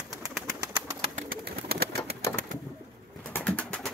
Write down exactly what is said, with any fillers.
(no speech)